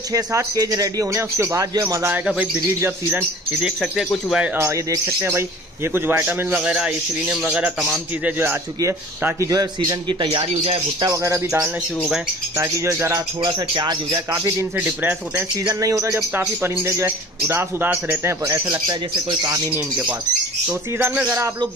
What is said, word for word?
छह सात cage ready होने उसके बाद जो है मजा आएगा भाई ब्रीड जब सीजन। ये देख सकते हैं कुछ ये देख सकते हैं भाई ये कुछ विटामिन वगैरह सेलेनियम वगैरह तमाम चीजें जो है आ चुकी है ताकि जो है सीजन की तैयारी हो जाए। भुट्टा वगैरह भी डालना शुरू हो गए ताकि जो है जरा थोड़ा सा चार्ज हो जाए। काफी दिन से डिप्रेस होते हैं, सीजन नहीं होता जब काफी परिंदे जो है उदास उदास रहते हैं, ऐसा लगता है जैसे कोई काम ही नहीं इनके पास। तो सीजन में जरा आप लोग